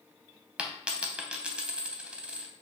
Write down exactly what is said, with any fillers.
(no speech)